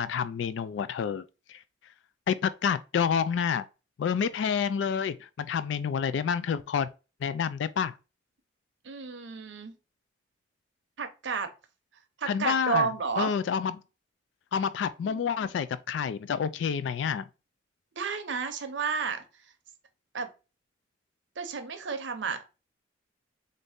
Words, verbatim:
ทำเมนูอ่ะเธอไอ้ผักกาดดองน่ะเออไม่แพงเลยมันทำเมนูอะไรได้บ้างเธอพอแนะนำได้ปะอืมผักกาดผักฉันว่ากาดดองเหรอเออจะเอามาเอามาผัดมั่วๆใส่กับไข่มันจะโอเคไหมอ่ะได้นะฉันว่าแบบแต่ฉันไม่เคยทำอ่ะ